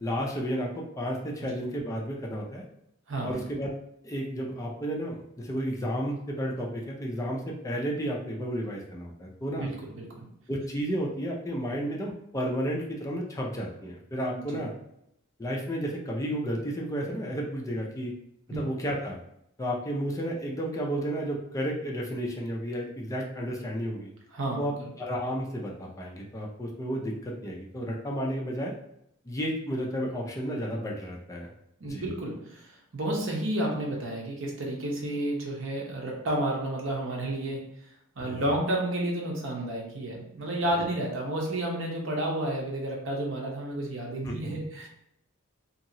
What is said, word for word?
Last revision आपको पाँच से छह दिन के बाद में करना होता है। और हाँ, उसके बाद एक जब आपको जो है ना, जैसे कोई एग्ज़ाम से पहले टॉपिक है, तो एग्ज़ाम से पहले भी आपको एक बार वो रिवाइज़ करना होता है। तो ना बिल्कुल, बिल्कुल। वो चीज़ें होती हैं आपके माइंड में एकदम परमानेंट की तरह ना छप जाती हैं। फिर आपको ना जी। लाइफ़ में जैसे कभी वो गलती से कोई ऐसा ना ऐसे पूछ देगा कि मतलब वो क्या था? तो आपके मुँह से ना एकदम क्या बोलते हैं ना, जो करेक्ट डेफ़िनेशन होगी या एग्ज़ैक्ट अंडरस्टैंडिंग होगी, वो हाँ, आप बिल्कुल। आराम से बता पाएँगे। तो आपको उसमें वो दिक्कत नहीं आएगी। तो रट्टा मारने के बजाय ये मुझे लगता है ऑप्शन ना ज़्यादा बेटर रहता है। जी। बिल्कुल। बहुत सही आपने बताया कि किस तरीके से जो है रट्टा मारना मतलब हमारे लिए अ, हुँ, लॉन्ग टर्म के लिए तो नुकसानदायक ही है। मतलब याद नहीं रहता। मोस्टली हमने जो पढ़ा हुआ है अभी तक रट्टा जो मारा था हमें कुछ याद ही नहीं है।